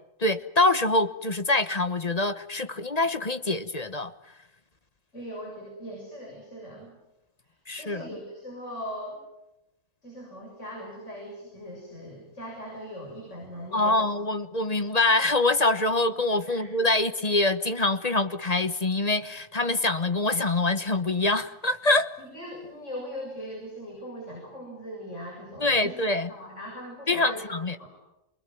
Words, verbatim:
对，到时候就是再看，我觉得是可应该是可以解决的。对，我觉得也是的，也是的。就是是，有的时候，就是和家人住在一起，真的是家家都有一本难念的哦，经。我我明白。我小时候跟我父母住在一起，也经常非常不开心，因为他们想的跟我想的完全不一样。你没有，你有没有觉得，就是你父母想控制你啊，这种对对，就是啊，然后他们不非常想让你强烈。